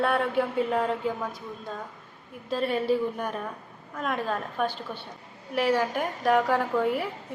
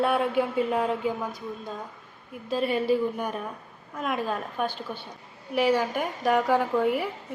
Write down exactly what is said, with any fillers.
పిల్ల ఆరోగ్యం పిల్ల ఆరోగ్యం మంచిగా ఉందా, ఇద్దరు హెల్తీగా ఉన్నారా అని అడగాలి ఫస్ట్ క్వశ్చన్. లేదంటే దవాఖానకు పోయి